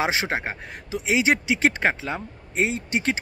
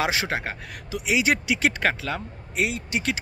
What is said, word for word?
বারোশো টাকা। তো এই যে টিকিট কাটলাম, এই টিকিট